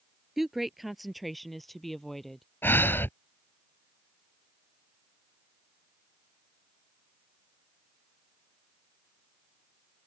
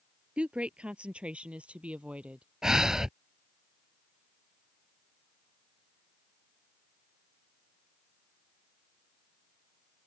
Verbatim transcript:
Too great concentration is to be avoided.